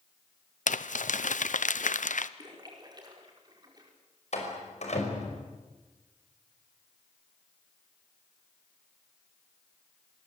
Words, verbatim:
(no speech)